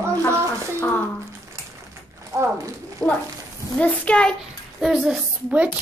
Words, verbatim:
unboxing. Um, look, this guy, there's a switch